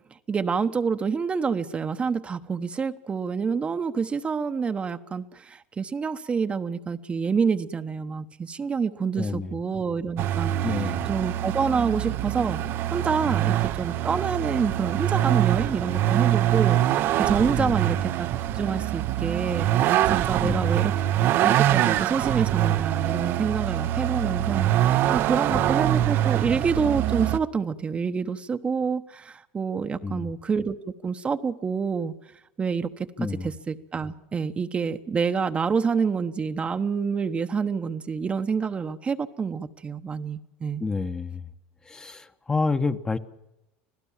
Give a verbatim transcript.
이게 마음적으로 좀 힘든 적이 있어요. 막 사람들 다 보기 싫고 왜냐면 너무 그 시선에 막 약간 이렇게 신경 쓰이다 보니까 이렇게 예민해지잖아요. 막 이렇게 신경이 네네. 곤두서고 이러니까 네. 좀 벗어나고 싶어서 혼자 이렇게 좀 떠나는 그런 혼자 가는 여행 이런 것도 해 보고 그 저 혼자만 이렇게 딱 집중할 수 있게 진짜 '내가 왜 이렇 이렇게까지 이렇게 소심해졌나.' 이런 생각을 막 해 보면서 좀 그런 것도 해 보고 또 일기도 좀 써 봤던 것 같아요. 일기도 쓰고 뭐 약간 뭐 음. 글도 쪼끔 써 보고 '왜 이렇게까지 네. 됐을까?' 예. 이게 '내가 나로 사는 건지 남을 위해 사는 건지.' 이런 생각을 막 해 봤던 것 같아요 많이. 예. 네. 아 이게 말